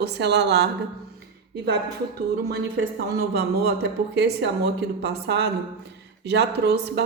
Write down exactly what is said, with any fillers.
ou se ela larga e vai para o futuro manifestar um novo amor, até porque esse amor aqui do passado já trouxe